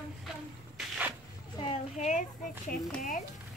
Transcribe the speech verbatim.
So here's the chicken.